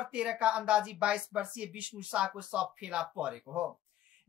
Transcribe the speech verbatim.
तेह्र का अन्दाजी बाइस वर्षीय विष्णु शाहको शव फेला परेको हो।